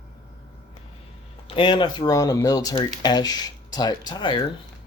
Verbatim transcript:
And I threw on a military-esque type tire